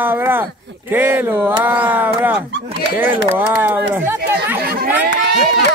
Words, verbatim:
abra, que lo abra, que lo abra.